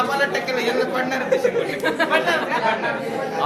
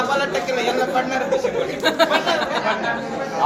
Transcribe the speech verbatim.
मला टक्के यांना पडणार